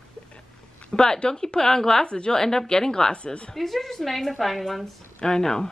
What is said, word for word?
But don't keep putting on glasses. You'll end up getting glasses. These are just magnifying ones. I know.